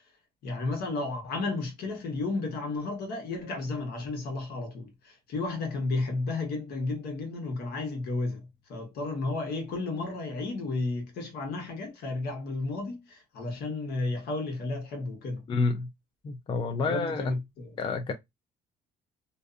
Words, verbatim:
يعني مثلا لو عمل مشكلة في اليوم بتاع النهاردة ده يرجع بالزمن عشان يصلحها على طول. في واحدة كان بيحبها جدا جدا جدا وكان عايز يتجوزها، فاضطر ان هو ايه كل مرة يعيد ويكتشف عنها حاجات فيرجع بالماضي علشان يحاول يخليها تحبه وكده. امم طب والله بجد كانت ك-